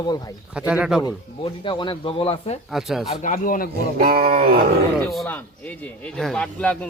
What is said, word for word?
Double ভাই, খাঁচাটা double, বডিটা অনেক ডবল আছে। আচ্ছা, আর গাবি অনেক বড় বড়। এই যে ওলান, এই যে এই যে পাটগুলো একদম